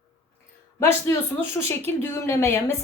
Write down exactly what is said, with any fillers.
Başlıyorsunuz şu şekil düğümlemeye. Mesela